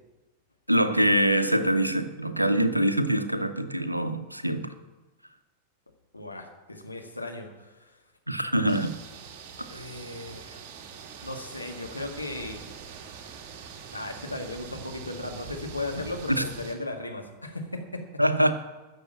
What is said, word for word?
Lo que se te dice, lo que alguien te dice, tienes que repetirlo siempre. Es muy extraño. Eh, no sé, yo creo que... Ah, este también me gusta un poquito. O sea, no sé si puede hacerlo, pero me gustaría el de las rimas.